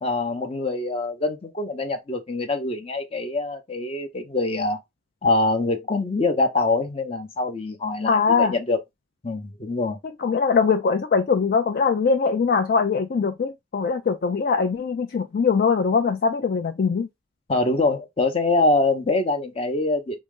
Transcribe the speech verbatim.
ờ, một người, ờ, dân Trung Quốc người ta nhặt được thì người ta gửi ngay cái, ơ, cái cái người, ờ, ờ, người quản lý ở ga tàu ấy, nên là sau thì hỏi lại thì lại À. nhận được. Ừm, đúng rồi. Thế có nghĩa là đồng nghiệp của ấy giúp ấy, kiểu gì cơ? Có nghĩa là liên hệ như nào cho ấy ấy tìm được ấy? Có nghĩa là, kiểu, tớ nghĩ là ấy đi di chuyển cũng nhiều nơi mà, đúng không? Làm sao biết được để mà tìm ấy? Ờ, đúng rồi. Tớ sẽ, ơ, vẽ ra những cái, ơ, địa